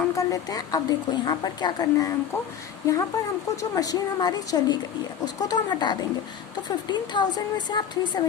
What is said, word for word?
On कर लेते हैं। अब देखो यहाँ पर क्या करना है हमको, यहाँ पर हमको जो मशीन हमारी चली गई है उसको तो हम हटा देंगे। तो फिफ्टीन थाउजेंड में से आप थ्री सेवेंटी